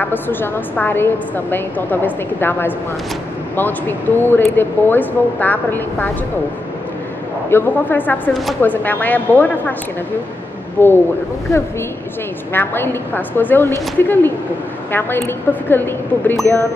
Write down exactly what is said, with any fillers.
Acaba sujando as paredes também, então talvez tenha que dar mais uma mão de pintura e depois voltar para limpar de novo. Eu vou confessar pra vocês uma coisa, minha mãe é boa na faxina, viu? Boa. Eu nunca vi, gente, minha mãe limpa as coisas, eu limpo, fica limpo. Minha mãe limpa, fica limpo, brilhando.